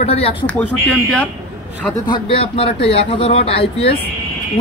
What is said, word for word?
battery একশো পঁয়ষট্টি ampere, সাথে থাকবে আপনার একটা এক হাজার ওয়াট আইপিএস